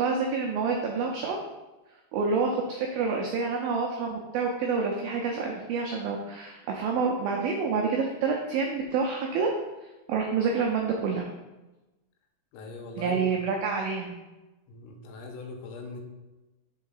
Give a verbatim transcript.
اذاكر المواد قبلها بشهر واللي هو اخد فكره رئيسيه عنها وافهم وبتاع وكده، ولو في حاجه اسال فيها عشان افهمها بعدين، وبعد كده في الثلاث ايام بتوعها كده اروح مذاكره الماده كلها ايوه والله. يعني مراجعه عليها. مم. انا عايز اقول لك والله ان